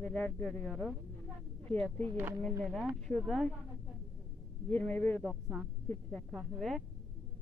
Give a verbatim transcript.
Neler görüyorum. Fiyatı yirmi lira. Şu da yirmi bir doksan filtre kahve.